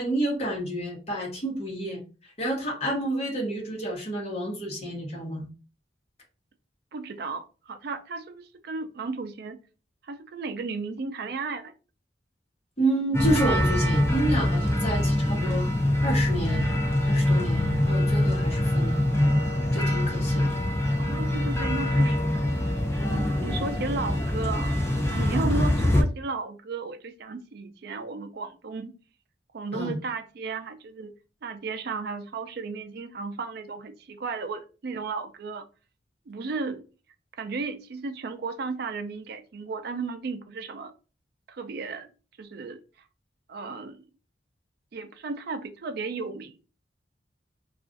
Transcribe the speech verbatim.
你有感觉，百听不厌。然后他 M V 的女主角是那个王祖贤，你知道吗？不知道。好，他他是不是跟王祖贤，他是跟哪个女明星谈恋爱来着？嗯，就是王祖贤，他们俩好像在一起差不多二十年，二十多年，然后最后还是分了，就挺可惜的。你说起老歌，你要说说起老歌，我就想起以前我们广东广东的嗯大街，还就是大街上还有超市里面经常放那种很奇怪的我那种老歌，不是感觉其实全国上下人民应该听过，但他们并不是什么特别就是呃也不算特别特别有名。